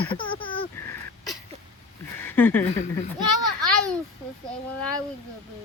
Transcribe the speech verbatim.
I used to say when I was a baby.